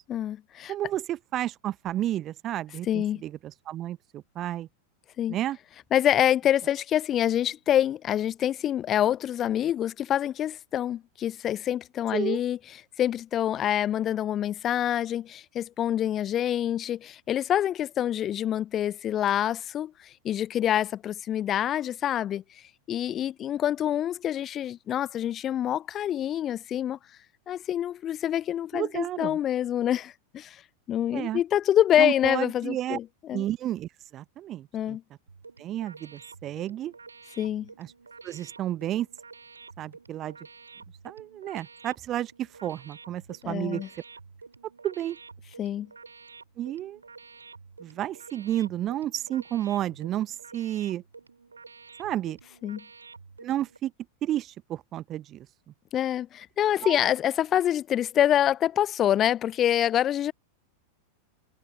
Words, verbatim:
Hã. Como você faz com a família, sabe, de repente você Sim. liga pra sua mãe, para o seu pai, Sim. né. Mas é é interessante que, assim, a gente tem a gente tem sim, eh, outros amigos que fazem questão, que se sempre estão Sim. ali, sempre estão, eh, mandando alguma mensagem, respondem a gente, eles fazem questão de de manter esse laço e de criar essa proximidade, sabe. E e enquanto uns que a gente nossa, a gente tinha maior carinho, assim, maior assim, não você vê que não faz questão Mudaram. mesmo, né. Não É, e e tá tudo não bem, né, vai fazer o pode é quê? É. sim, exatamente, tem Hã. que estar tudo bem, a vida segue, Sim. as pessoas estão bem, s sabe que lá de sabe, né, sabe-se lá de que forma, como essa sua amiga que É. você tá tudo bem. Sim. E vai seguindo, não se incomode, não se sabe, Sim. não fique triste por conta disso. É. Não, assim, Então a essa fase de tristeza ela até passou, né, porque agora a gente já